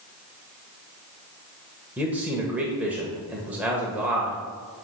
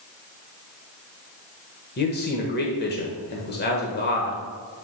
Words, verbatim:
He'd seen a great vision and was as a god.